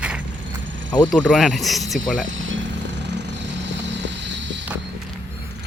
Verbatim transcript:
அவுத்து விட்ருவான்னு நினச்சிச்சு போல்.